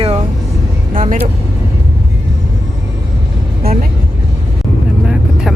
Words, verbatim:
นอนไหมลูกนอนไหมมาม่าก็ท